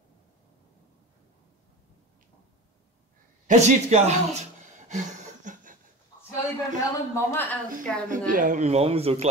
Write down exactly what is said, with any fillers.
Het ziet koud. Terwijl ik ben wel met mama aan het kijken. Ja, mijn mama is ook klaar.